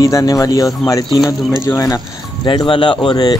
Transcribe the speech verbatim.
ईद आने वाली है और हमारे तीनों धुम्मे जो है ना रेड वाला और